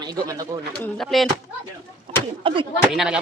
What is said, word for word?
Maigo man ako na. Mm, daplin. Abi na